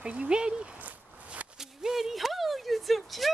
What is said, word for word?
Are you ready? Are you ready? Oh, you're so cute.